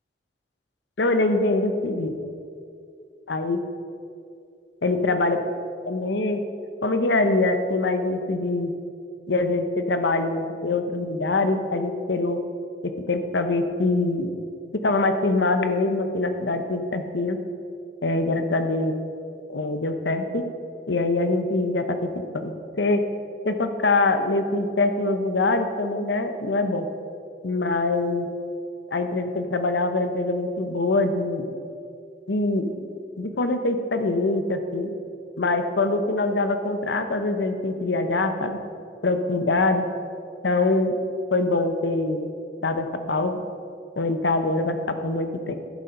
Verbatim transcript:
Não, ele é engenheiro civil. Aí ele trabalha também como engenharia, assim, mais isso de, de às vezes ter trabalho em outros lugares. A gente esperou esse tempo para ver se ficava mais firmado mesmo aqui na cidade, tudo certinho. É, graças a Deus é, deu certo. E aí a gente já está participando. Porque se for ficar meio que incerto nos lugares também, né, não é bom. Mas a empresa que ele trabalhava era uma empresa muito boa de, de, de fornecer experiência, assim. Mas quando finalizava o contrato, às vezes a gente tinha que viajar, sabe, para outros lugares. Então foi bom ter dado essa pausa. Então ele tá agora vai ficar por muito tempo.